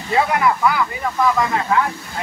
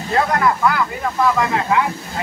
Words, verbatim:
เดี๋ยวกันนะป้าพี่จะป้าไปไหมครับ